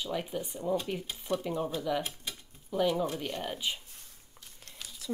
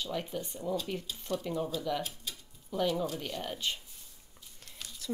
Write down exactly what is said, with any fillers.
like this. It won't be flipping over the, laying over the edge.